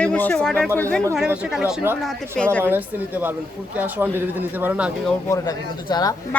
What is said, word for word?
বসে অর্ডার করবেন, ঘরে বসে কালেকশনগুলো হাতে পেয়ে যাবেন। নিতে পারবেন ফুল ক্যাশ অন ডেলিভারিতে নিতে পারেন, আগে কাপড় পরে টাকা। কিন্তু যারা